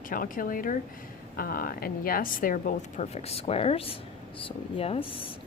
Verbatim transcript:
calculator. Uh, and yes, they're both perfect squares. So yes.